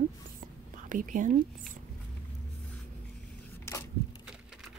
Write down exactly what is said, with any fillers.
bobby pins.